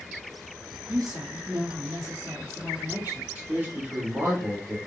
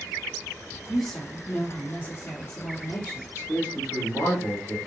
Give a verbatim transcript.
You say, know how necessary subordination is. It is between marbles that